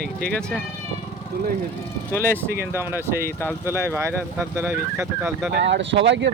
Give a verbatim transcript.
ঠিক আছে, চলে এসেছি কিন্তু আমরা সেই তালতলায়, ভাইরাল তালতলায়, বিখ্যাত তালতলায়, আর সবাইকে